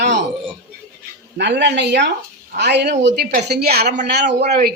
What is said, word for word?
நல்லெண்ணெயும் ஆயிலும் ஊற்றி பிசைஞ்சி அரை மணி நேரம் ஊற வைக்கணும்.